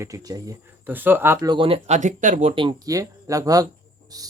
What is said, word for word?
चाहिए। तो सो आप लोगों ने अधिकतर वोटिंग किए, लगभग